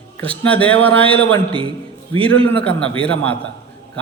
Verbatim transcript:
కృష్ణదేవరాయల వంటి వీరులను కన్న వీరమాత.